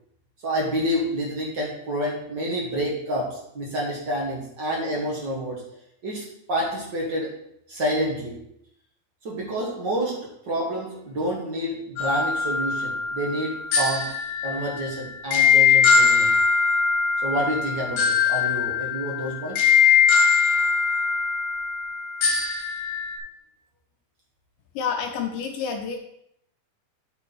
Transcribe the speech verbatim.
So I believe listening can prevent many breakups, misunderstandings, and emotional words. It's participated silently. So because most problems don't need dramatic solution, they need calm conversation and patient listening. So what do you think about this? Are you agree with those points? Yeah, I completely agree.